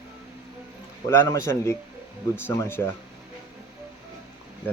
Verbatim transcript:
Wala naman siyang leak. Goods naman siya.